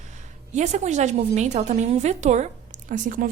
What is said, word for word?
E essa quantidade de movimento, ela também é um vetor, assim como a